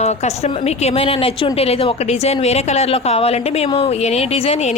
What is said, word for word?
customer మీకు ఏమైనా నచ్చి ఉంటే లేదా ఒక డిజైన్ వేరే కలర్లో కావాలంటే మేము ఎనీ డిజైన్ ఎనీ